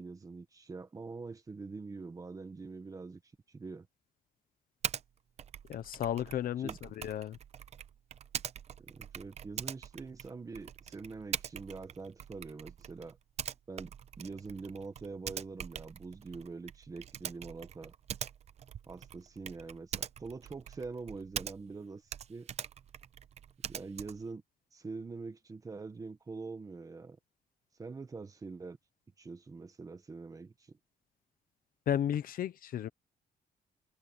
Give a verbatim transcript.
yazın hiç şey yapmam ama işte dediğim gibi bademciğimi birazcık şişiriyor. Ya sağlık önemli Şey- tabii ya. Evet, evet. Yazın işte insan bir serinlemek için bir alternatif arıyor. Mesela ben yazın limonataya bayılırım ya. Buz gibi böyle çilekli limonata hastasıyım yani mesela. Kola çok sevmem o yüzden. Hem biraz asitli. Yani yazın serinlemek için tercihim kola olmuyor ya. Sen ne tarz şeyler içiyorsun mesela serinlemek için? Ben milkshake içerim.